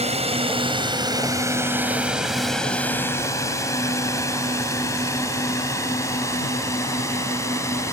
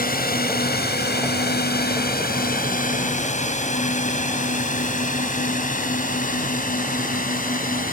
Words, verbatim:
(no speech)